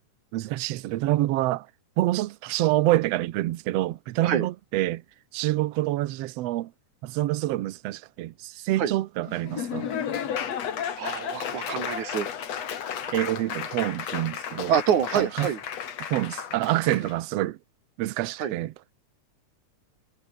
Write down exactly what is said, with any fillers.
難しいです。ベトナム語は、僕もちょっと多少覚えてから行くんですけど、ベトナはい。ム語って中国語と同じで、その、発音がすごい難しくて、成はい。長ってわかりますか？ああ、わかわかんないです。英語で言うとトーンって言うんですけあ、ど、トーン、はあの、い、はは、い、トーンです。あの、アクセントがすごい難しくはい。て、